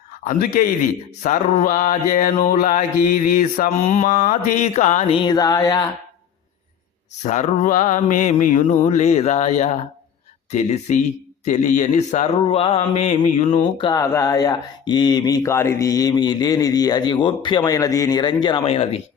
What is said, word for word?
అందుకే ఇది సర్వజనులకిది సమ్మతి కానిదాయా, సర్వమేమియును లేదాయా, తెలిసి తెలియని సర్వమేమియును కాదాయా. ఏమీ కానిది, ఏమీ లేనిది, అది గోప్యమైనది, నిరంజనమైనది.